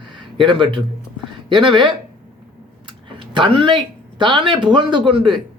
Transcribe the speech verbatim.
இடம்பெற்றிருக்கு. எனவே தன்னை தானே புகழ்ந்து கொண்டு